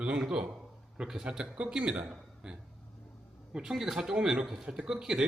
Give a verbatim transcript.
이 정도 이렇게 살짝 꺾입니다. 네. 충기가 살짝 오면 이렇게 살짝 꺾이게 돼